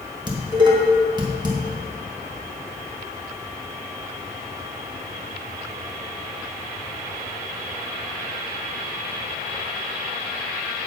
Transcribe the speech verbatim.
(no speech)